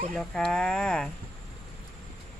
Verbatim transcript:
เสร็จแล้วค่ะ